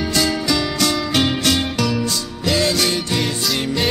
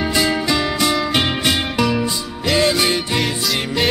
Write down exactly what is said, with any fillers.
Ele disse-me